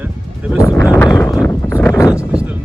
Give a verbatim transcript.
Tebessümler veriyorlar. Spor açılışlarında.